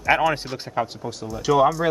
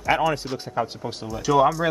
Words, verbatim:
That honestly looks like how it's supposed to look. So I'm really